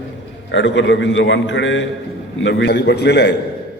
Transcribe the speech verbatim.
Advocate Ravindra Wankhede नवीन खाली बसलेले आहेत.